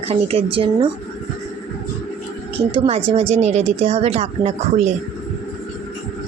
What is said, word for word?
খানিকের জন্য, কিন্তু মাঝে মাঝে নেড়ে দিতে হবে ঢাকনা খুলে।